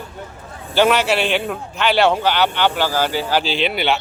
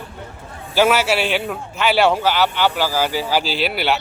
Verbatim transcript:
จังไรก็ได้เห็นท้ายแล้วผมก็อัพอัพแล้วก็อาจจะเห็นนี่แหละ